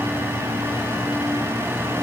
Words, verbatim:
(no speech)